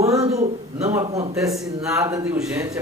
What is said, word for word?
Quando não acontece nada de urgente,